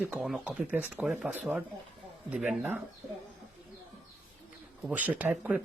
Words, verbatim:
কোনো copy paste করে password দিবেন না, অবশ্যই টাইপ করে